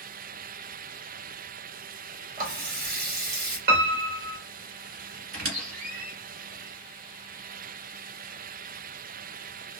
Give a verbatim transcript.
(no speech)